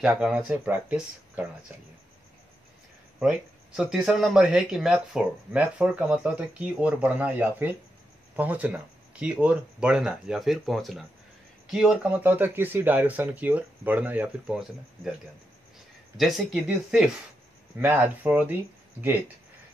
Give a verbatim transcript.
क्या करना चाहिए, प्रैक्टिस करना चाहिए, राइट। सो तीसरा नंबर है कि मैक फोर। मैक फोर का मतलब होता है की ओर बढ़ना या फिर पहुंचना, की ओर बढ़ना या फिर पहुंचना। की ओर का मतलब होता है किसी डायरेक्शन की ओर बढ़ना या फिर पहुंचना। ध्यान दें, जैसे कि the thief made for the gate,